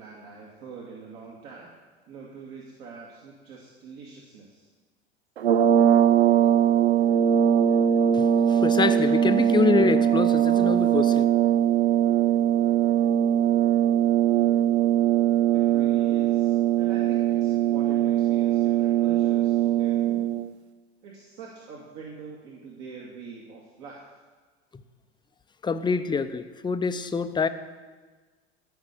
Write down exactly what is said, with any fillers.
and I have heard in a long time, known to his perhaps just deliciousness. Precisely, we can be culinary explosives. It's a noble question. It really is. And I think it's important to experience different cultures through their food. It's such a window into their way of life. Completely agree. Food is so tight.